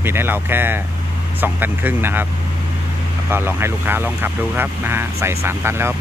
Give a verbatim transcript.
บินให้เราแค่สองตันครึ่งนะครับแล้วก็ลองให้ลูกค้าลองขับดูครับนะฮะใส่สามตันแล้ว